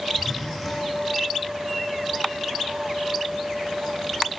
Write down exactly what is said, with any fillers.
(no speech)